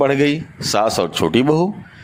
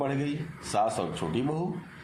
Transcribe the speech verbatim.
पड़ गई सास और छोटी बहू।